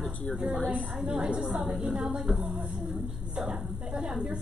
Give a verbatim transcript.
To your device. I know, I just saw the email, like, oh, so, yeah, but yeah,